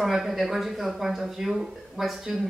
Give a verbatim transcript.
From a pedagogical point of view, what students